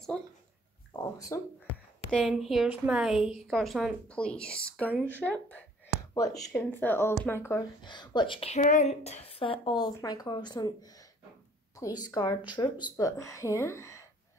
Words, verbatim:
Excellent. Awesome. Then here's my Coruscant police gunship, which can fit all of my car, which can't fit all of my Coruscant police guard troops, but yeah.